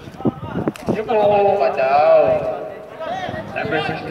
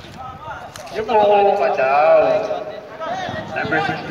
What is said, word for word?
Chúc mừng Bà Chào.